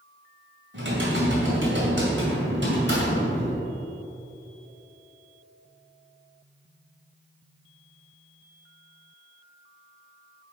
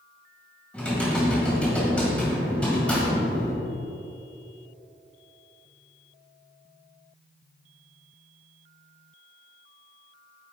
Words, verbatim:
(no speech)